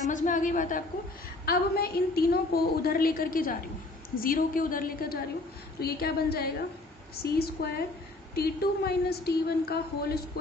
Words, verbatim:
समझ में आ गई बात आपको। अब मैं इन तीनों को उधर लेकर के जा रही हूँ, जीरो के उधर लेकर जा रही हूँ, तो ये क्या बन जाएगा सी square T to minus T one का होल स्क्वायर